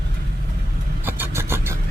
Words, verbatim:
(no speech)